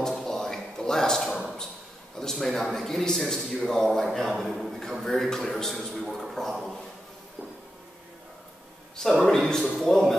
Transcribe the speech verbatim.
multiply the last terms. Now, this may not make any sense to you at all right now, but it will become very clear as soon as we work a problem. So we're going to use the FOIL method.